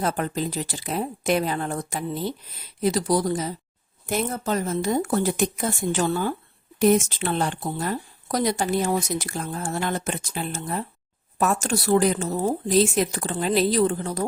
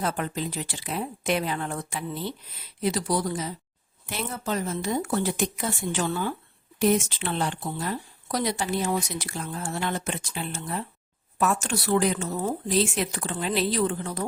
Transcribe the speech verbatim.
தேங்காய் பால் பிழிஞ்சு வச்சுருக்கேன். தேவையான அளவு தண்ணி, இது போதுங்க. தேங்காய் பால் வந்து கொஞ்சம் திக்காக செஞ்சோன்னா டேஸ்ட் நல்லா இருக்குங்க. கொஞ்சம் தண்ணியாகவும் செஞ்சுக்கலாங்க, அதனால் பிரச்சனை இல்லைங்க. பாத்திரம் சூடேறினதும் நெய் சேர்த்துக்கிறோங்க. நெய் உருகினதும்